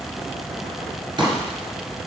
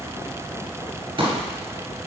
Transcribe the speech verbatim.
(no speech)